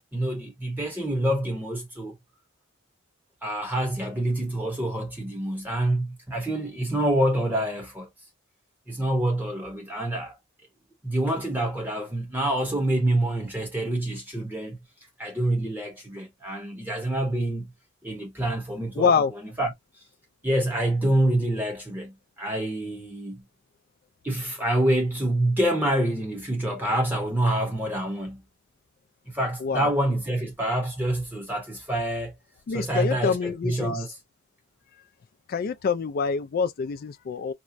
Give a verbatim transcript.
you know, the, the person you love the most to uh, has the ability to also hurt you the most. And I feel it's not worth all that effort. It's not worth all of it. And uh, the one thing that could have now also made me more interested, which is children. I don't really like children, and it has never been in the plan for me to have Wow. one. In fact, yes, I don't really like children. I If I were to get married in the future, perhaps I would not have more than one. In fact, that Wow. one itself is perhaps just to satisfy Please, can you societal tell me reasons? expectations. Can you tell me why? What's the reasons for all?